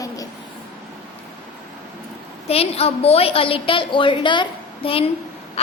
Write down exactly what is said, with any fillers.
Then a boy a little older than